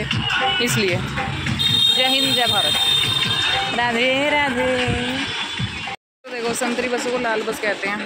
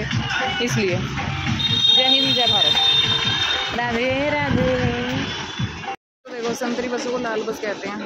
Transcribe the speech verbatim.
इसलिए। जय हिंद जय भारत, राधे राधे। तो देखो संतरी बसों को लाल बस कहते हैं।